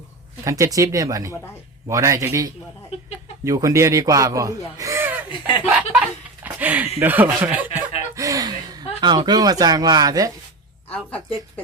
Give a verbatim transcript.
คันเจ็ดสิบเนี่ยบัดนี้บ่ได้บ่ได้จักดิบ่ได้อยู่คนเดียวดีกว่าบ่เด้อเอ้าคือมาสร้างว่าเด้เอาคันเจ็ด